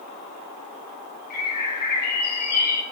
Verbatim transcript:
(no speech)